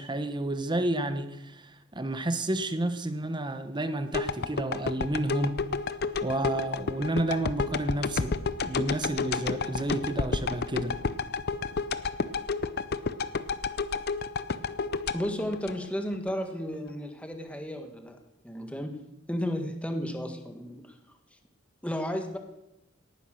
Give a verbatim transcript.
حقيقي، وازاي يعني ما احسسش نفسي ان انا دايما تحت كده واقل منهم، و... وان انا دايما بقارن نفسي بالناس اللي زي, زي كده وشبه كده. بص، هو انت مش لازم تعرف ان إن الحاجه دي حقيقيه ولا لا، يعني فاهم؟ انت ما تهتمش اصلا. لو عايز بقى